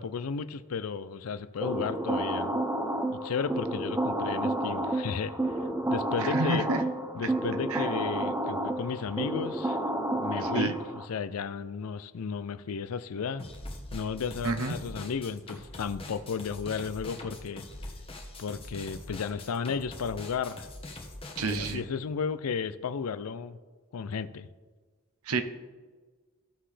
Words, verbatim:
Tampoco son muchos, pero, o sea, se puede jugar todavía. Y chévere porque yo lo compré en Steam. Después de que, después de que, que jugué con mis amigos, me fui. Sí. O sea, ya no, no me fui de esa ciudad. No volví a saber nada de esos amigos. Entonces tampoco volví a jugar el juego porque, porque pues ya no estaban ellos para jugar. Sí, sí. Y este es un juego que es para jugarlo con gente. Sí.